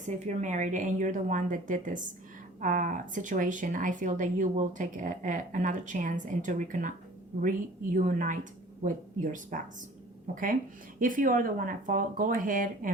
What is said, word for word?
If you're married and you're the one that did this uh, situation, I feel that you will take a, a, another chance and to recon reunite with your spouse. Okay, if you are the one at fault, go ahead and